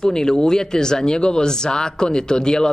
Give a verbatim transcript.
ispunili uvjete za njegovo zakonito djelovanje